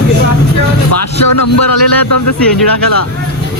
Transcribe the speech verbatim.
पाचशे नंबर आलेला आहे आमचा सीएनजी टाकायला.